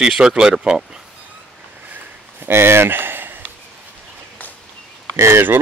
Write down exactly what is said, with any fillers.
decirculator pump. And here's what